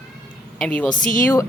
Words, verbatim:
And we will see you